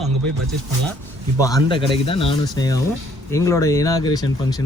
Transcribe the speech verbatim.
அங்கே போய் பர்ச்சேஸ் பண்ணலாம். இப்போ அந்த கடைக்கு தான் நானும் ஸ்னேகாவும் எங்களோட இனாகரேஷன் ஃபங்க்ஷன்